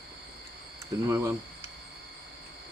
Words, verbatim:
Tính thôi không?